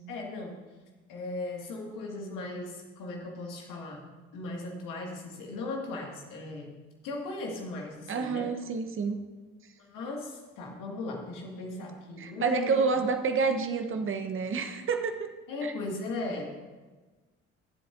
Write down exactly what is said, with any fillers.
É, não. É, são coisas mais, como é que eu posso te falar? Mais atuais, assim, se- não atuais, é, que eu conheço mais, assim, Aham, né? sim, sim. Mas, tá, vamos lá, deixa eu pensar aqui. Mas é que eu gosto da Hum, pegadinha também, né? é, pois é.